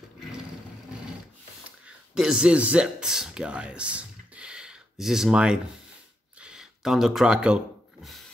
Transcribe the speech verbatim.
This is it, guys. This is my Thundercrackle